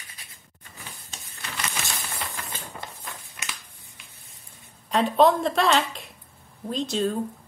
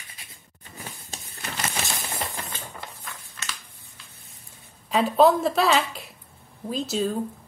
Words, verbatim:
And on the back, we do